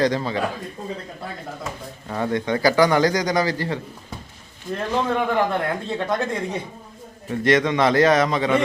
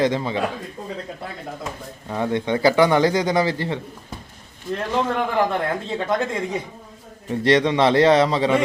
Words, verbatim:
ਇਹਦੇ ਮਗਰ ਇੱਕੋ ਕਿਤੇ ਕੱਟਾ ਕਿੱਡਾ ਤੋੜਦਾ ਹਾਂ ਦੇਖ ਸਕਦੇ ਕੱਟਾ ਨਾਲੇ ਦੇ ਦੇਣਾ ਵੀਰ ਜੀ ਫਿਰ ਵੇਖ ਲਓ ਮੇਰਾ ਤਾਂ ਇਰਾਦਾ ਰਹਿਣ ਦੀਏ ਕੱਟਾ ਕੇ ਦੇ ਦਈਏ ਜੇ ਤੇ ਨਾਲੇ ਆਇਆ ਮਗਰ